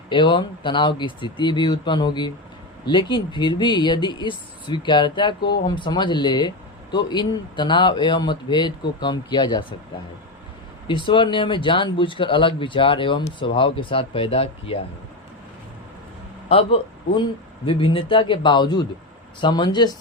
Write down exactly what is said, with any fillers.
एवं तनाव की स्थिति भी उत्पन्न होगी। लेकिन फिर भी यदि इस स्वीकार्यता को हम समझ ले तो इन तनाव एवं मतभेद को कम किया जा सकता है। ईश्वर ने हमें जानबूझकर अलग विचार एवं स्वभाव के साथ पैदा किया है। अब उन विभिन्नता के बावजूद सामंजस्य